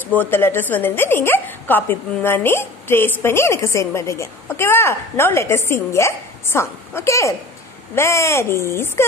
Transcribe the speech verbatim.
both the letters வந்து நீங்க copy பண்ணி ட்ரேஸ் பண்ணி எனக்கு சென்ட் பண்றீங்க. ஓகேவா? Now let us sing a song. Okay? Very good.